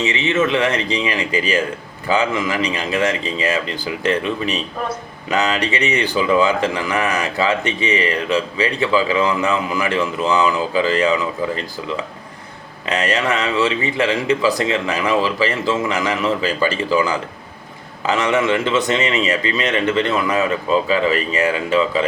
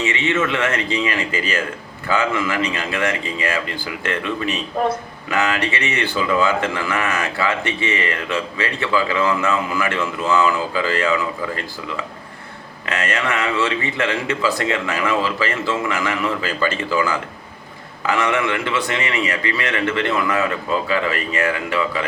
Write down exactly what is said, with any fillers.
நீங்கள் ஈரோட்டில் தான் இருக்கீங்க எனக்கு தெரியாது, காரணம் தான் நீங்கள் அங்கே தான் இருக்கீங்க அப்படின்னு சொல்லிட்டு. ரூபினி, நான் அடிக்கடி சொல்கிற வார்த்தை என்னென்னா, கார்த்திக்கு வேடிக்கை பார்க்குறவன் தான் முன்னாடி வந்துடுவான், அவனை உட்காரவை அவனை உட்காரவைன்னு சொல்லுவான். ஏன்னா ஒரு வீட்டில் ரெண்டு பசங்க இருந்தாங்கன்னா ஒரு பையன் தூங்குனான்னா இன்னொரு பையன் படிக்க தோணாது. அதனால தான் ரெண்டு பசங்களையும் நீங்கள் எப்பயுமே ரெண்டு பேரையும் ஒன்றா உட்கார வைங்க, ரெண்டு உட்கார